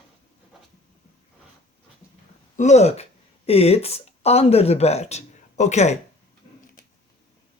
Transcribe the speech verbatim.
Look, it's under the bed. Okay.